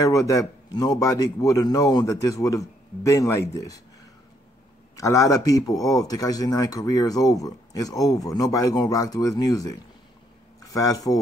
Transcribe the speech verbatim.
era that nobody would have known that this would have been like this. A lot of people, oh, Tekashi nine career is over. It's over. Nobody gonna rock to his music. Fast forward.